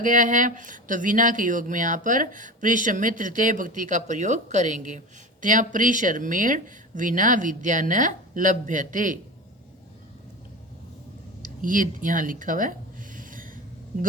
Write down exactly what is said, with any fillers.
गया है, तो विना के योग में यहाँ पर परिश्रम में तृतीय भक्ति का प्रयोग करेंगे। तो यहाँ परिश्रमेण विना विद्या न लभ्यते, ये यहाँ लिखा हुआ है।